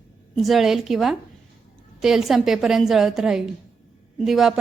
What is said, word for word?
जळेल किंवा तेल संपेपर्यंत जळत राहील. दिवा